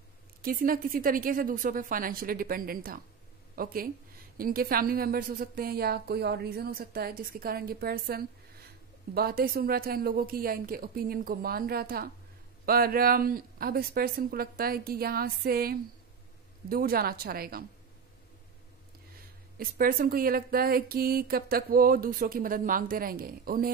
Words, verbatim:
किसी ना किसी तरीके से दूसरों पे फाइनेंशियली डिपेंडेंट था। ओके, इनके फैमिली मेंबर्स हो सकते हैं या कोई और रीजन हो सकता है जिसके कारण ये पर्सन बातें सुन रहा था इन लोगों की या इनके ओपिनियन को मान रहा था। पर अब इस पर्सन को लगता है कि यहां से दूर जाना अच्छा रहेगा। इस पर्सन को ये लगता है कि कब तक वो दूसरों की मदद मांगते रहेंगे, उन्हें